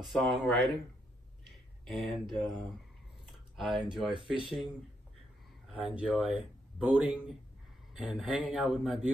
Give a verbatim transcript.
a songwriter, and uh, I enjoy fishing, I enjoy boating, and hanging out with my beautiful